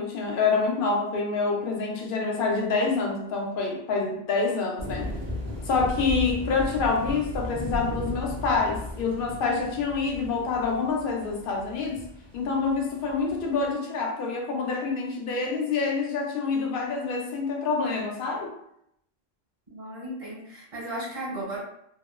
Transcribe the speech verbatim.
Eu, tinha, eu era muito nova, foi meu presente de aniversário de dez anos, então foi faz dez anos, né? Só que para eu tirar o visto, eu precisava dos meus pais. E os meus pais já tinham ido e voltado algumas vezes dos Estados Unidos, então meu visto foi muito de boa de tirar, porque eu ia como dependente deles e eles já tinham ido várias vezes sem ter problema, sabe? Agora eu entendo. Mas eu acho que agora